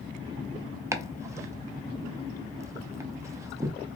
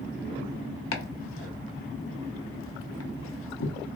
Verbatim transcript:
(no speech)